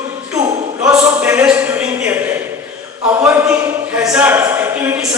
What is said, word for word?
Two, loss of balance during the attack. Avoid the hazards activities